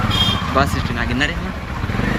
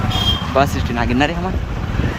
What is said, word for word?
bus stand आगे ना रे हमारे